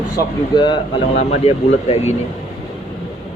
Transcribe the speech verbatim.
Shock juga kalau lama dia bulat kayak gini.